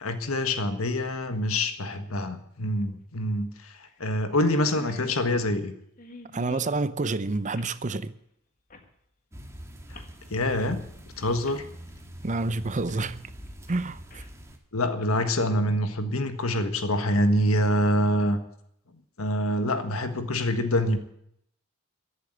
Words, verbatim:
أكلة شعبية مش باحبها، إمم، إمم، آآ قُل لي مثلًا أكلات شعبية زي إيه؟ انا مثلا الكشري ما بحبش الكشري. ياه! بتهزر! لا مش بهزر. لأ بالعكس أنا من محبين الكشري بصراحة يعني آآ، آآ لأ باحب الكشري جدًا ي